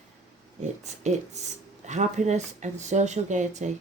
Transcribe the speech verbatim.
It's, it's happiness and social gaiety.